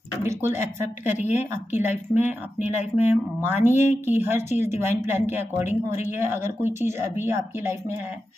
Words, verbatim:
बिल्कुल एक्सेप्ट करिए आपकी लाइफ में, अपनी लाइफ में मानिए कि हर चीज़ डिवाइन प्लान के अकॉर्डिंग हो रही है। अगर कोई चीज़ अभी आपकी लाइफ में है